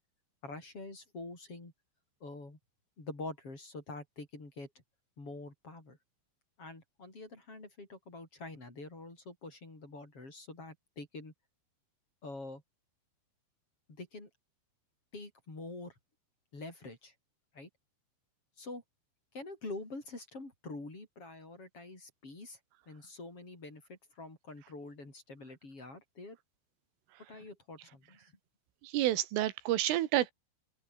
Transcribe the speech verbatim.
Russia is forcing uh, the borders so that they can get more power. And on the other hand, if we talk about China, they are also pushing the borders so that they can uh, they can take more leverage, right? So, can a global system truly prioritize peace when so many benefit from controlled instability are there? What are your thoughts on this? Yes, that question touches